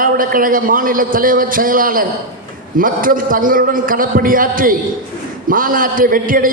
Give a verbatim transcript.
திராவிட கழக மாநில தலைவர் செயலாளர் மற்றும் தங்களுடன் கடப்பணியாற்றி மாநாட்டை வெற்றியடை